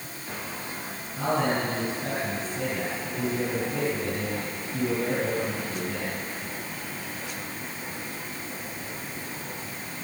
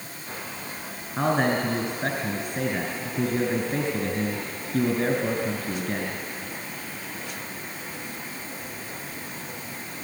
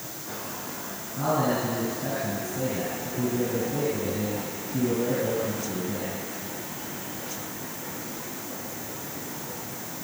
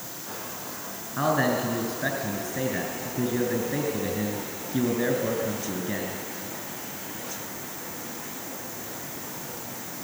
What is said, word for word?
How then can you expect him to say that? Because you have been faithful to him, he will therefore come to you again.